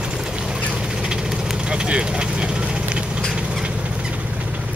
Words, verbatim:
Up to you, up to you.